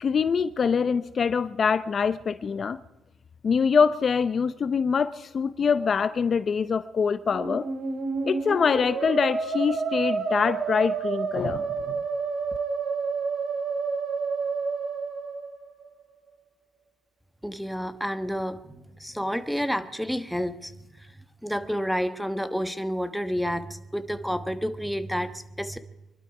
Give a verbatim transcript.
creamy color instead of that nice patina. New York's air used to be much sootier back in the days of coal power. It's a miracle that she stayed that bright green color. Yeah, and the salt air actually helps. The chloride from the ocean water reacts with the copper to create that specific